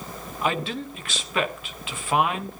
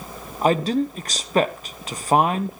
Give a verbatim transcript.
I didn't expect to find